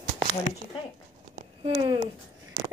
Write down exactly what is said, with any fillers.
What did you think? Hmm.